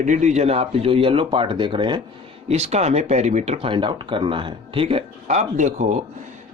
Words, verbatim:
Division आप जो yellow part देख रहे हैं इसका हमें पेरीमीटर फाइंड आउट करना है। ठीक है, अब देखो